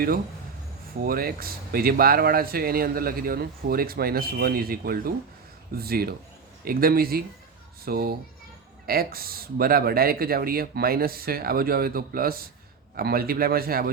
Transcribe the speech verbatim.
Zero four x પછી જે બારવાળા છે એની અંદર લખી દેવાનું four x minus one is equal to zero. એકદમ ઇઝી. સો એક્સ બરાબર ડાયરેક્ટ જ આવડીએ માઇનસ છે, આ બાજુ આવે તો પ્લસ, આ મલ્ટીપ્લાયમાં છે, આ બાજુ